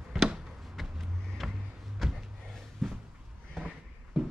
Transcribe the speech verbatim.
(no speech)